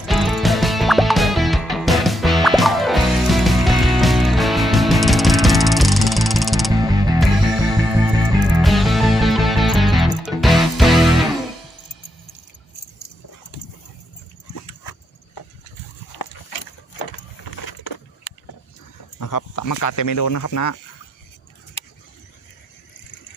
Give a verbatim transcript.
นะครับตามอากาศแต่ไม่โดนนะครับนะ